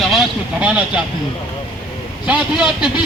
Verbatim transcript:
आवाज को दबाना चाहते हैं। साथियों, आपके बीच